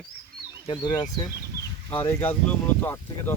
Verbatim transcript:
ধরে আছে। আর এই গাছগুলো মূলত আট থেকে দশ